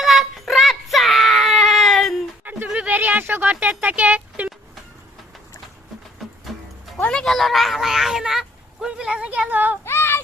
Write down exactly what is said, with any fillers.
তুমি বেরিয়ে আসো ঘরের থেকে। কোনে গেল রে? আহে না, কোন প্লেসে গেল?